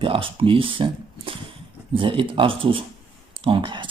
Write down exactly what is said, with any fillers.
ب اش بلس زائد اش اثنين دونك